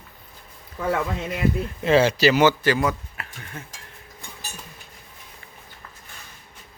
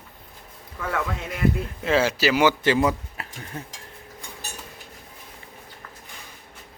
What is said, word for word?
พอเรามาเห็นแอนดิเออเจมดเจมด